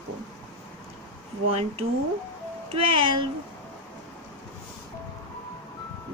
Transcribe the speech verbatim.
one, two, twelve.